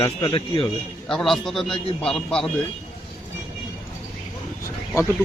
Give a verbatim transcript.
রাস্তাটা কি হবে এখন? রাস্তাটা নাকি বাড়বে। কতটুকু